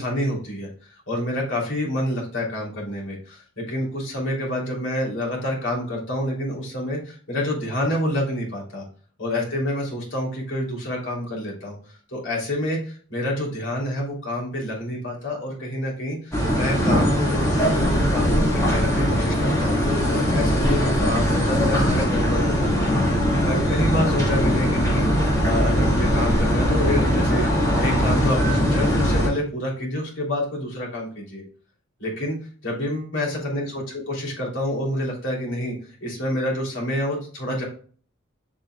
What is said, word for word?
आसानी होती है और मेरा काफ़ी मन लगता है काम करने में। लेकिन कुछ समय के बाद जब मैं लगातार काम करता हूँ, लेकिन उस समय मेरा जो ध्यान है वो लग नहीं पाता और ऐसे में मैं सोचता हूँ कि कोई दूसरा काम कर लेता हूँ। तो ऐसे में मेरा जो ध्यान है वो काम पे लग नहीं पाता और कहीं न कहीं मैं काम को जो होता है वो काम को करने की कोशिश करता हूँ। ऐसे में जो काम होता है वो मेरा गड़बड़ होता है। मैंने कई बार सोचा भी है कि नहीं, अ, अगर मुझे काम करना है तो एक जैसे एक काम तो आपने सोचा कि उससे पहले पूरा कीजिए, उसके बाद कोई दूसरा काम कीजिए। लेकिन जब भी मैं ऐसा करने की सोच कोशिश करता हूँ और मुझे लगता है कि नहीं, इसमें मेरा जो समय है वो थोड़ा ज